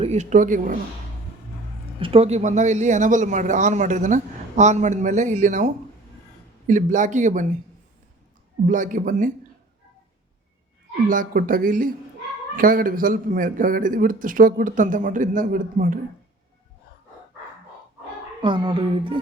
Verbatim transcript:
ಈ ಸ್ಟ್ರೋಕಿಗೆ ಬರೋಣ. ಸ್ಟ್ರೋಕಿಗೆ ಬಂದಾಗ ಇಲ್ಲಿ ಎನೇಬಲ್ ಮಾಡಿರಿ, ಆನ್ ಮಾಡಿರಿ. ಇದನ್ನು ಆನ್ ಮಾಡಿದ ಮೇಲೆ ಇಲ್ಲಿ ನಾವು ಇಲ್ಲಿ ಬ್ಲ್ಯಾಕಿಗೆ ಬನ್ನಿ, ಬ್ಲ್ಯಾಕಿಗೆ ಬನ್ನಿ. ಬ್ಲ್ಯಾಕ್ ಕೊಟ್ಟಾಗ ಇಲ್ಲಿ ಕೆಳಗಡೆ ಸ್ವಲ್ಪ ಮೇಲೆ ಕೆಳಗಡೆ ಬಿಡ್ತು, ಸ್ಟ್ರೋಕ್ ಬಿಡ್ತು ಅಂತ ಮಾಡಿರಿ. ಇದನ್ನ ಬಿಡ್ತು ಮಾಡಿರಿ. ಹಾಂ ನೋಡಿರಿ ಈ ರೀತಿ